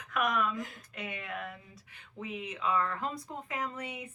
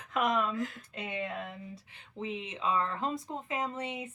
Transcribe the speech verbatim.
um, and we are a homeschool family.